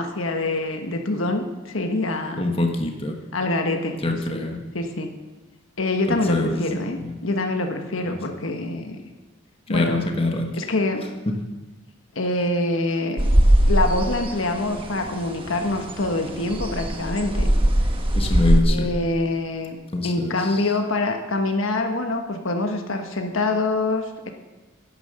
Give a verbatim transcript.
magia de, de tu don se iría un poquito al garete. Yo creo. Sí, sí. Eh, yo también Entonces, lo prefiero, ¿eh? Yo también lo prefiero porque... Bueno, es que eh, la voz la empleamos para comunicarnos todo el tiempo prácticamente. Eso me dice. Eh, Entonces... En cambio, para caminar, bueno, pues podemos estar sentados...